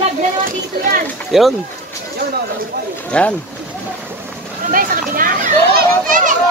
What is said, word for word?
Yun. Yan. Yan.